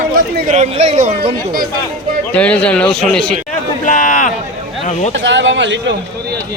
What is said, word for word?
ત્રણ હજાર નવસો ને સિત્તેર